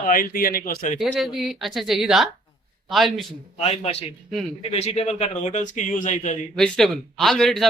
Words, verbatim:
Oil తీయడానికి వస్తుంది. అచ్చా ఇదా ఆయిల్ మిషన్ ఆయిల్ మషిన్. ఇది వెజిటేబుల్ కట్టర్ హోటల్స్ కి యూజ్ అవుతుంది. Vegetable all varieties